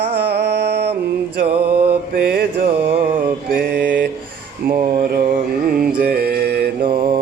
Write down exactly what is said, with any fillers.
নাম জপে জপে মরণ যেন